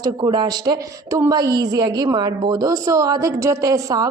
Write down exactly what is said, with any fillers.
ಕೂಡ ಅಷ್ಟೇ ತುಂಬ ಈಸಿಯಾಗಿ ಮಾಡ್ಬೋದು. ಸೊ ಅದಕ್ಕೆ ಜೊತೆ ಸಾಗು